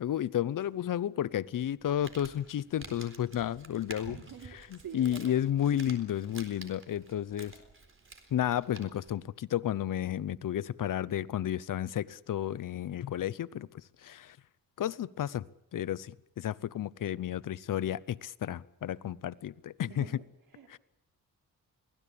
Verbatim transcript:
a Gu, y todo el mundo le puso a Gu porque aquí todo, todo es un chiste, entonces pues nada, se volvió a Gu. Sí, Y, y es muy lindo, es muy lindo. Entonces, nada, pues me costó un poquito cuando me, me tuve que separar de él cuando yo estaba en sexto en el colegio, pero pues cosas pasan. Pero sí, esa fue como que mi otra historia extra para compartirte.